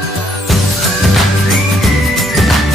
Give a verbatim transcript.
(no speech)